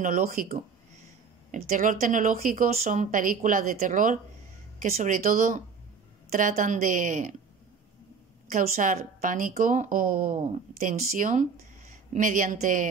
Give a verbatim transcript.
tecnológico. El terror tecnológico son películas de terror que sobre todo tratan de causar pánico o tensión mediante